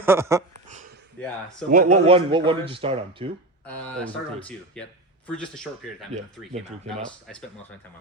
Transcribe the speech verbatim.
yeah. So what what one what one did you start on? Two? Uh, I started on two. Yep. For just a short period of time. Yeah. Then three came then three out. Came out. Was, I spent most of my time